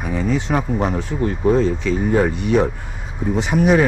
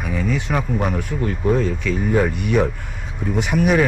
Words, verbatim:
당연히 수납 공간을 쓰고 있고요. 이렇게 일 열, 이 열, 그리고 삼 열에